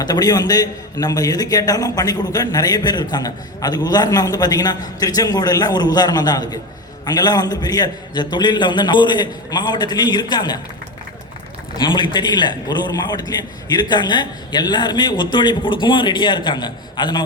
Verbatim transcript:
மற்றபடியும் வந்து நம்ம எது கேட்டாலும் பண்ணி கொடுக்க நிறைய பேர் இருக்காங்க. அதுக்கு உதாரணம் வந்து பார்த்திங்கன்னா திருச்செங்கோடுலாம் ஒரு உதாரணம் தான். அதுக்கு அங்கெல்லாம் வந்து பெரிய தொழிலில் வந்து ஒரு மாவட்டத்துலேயும் இருக்காங்க, நம்மளுக்கு தெரியல, ஒரு ஒரு மாவட்டத்துலேயும் இருக்காங்க. எல்லாருமே ஒத்துழைப்பு கொடுக்கவும் ரெடியாக இருக்காங்க. அதை நம்ம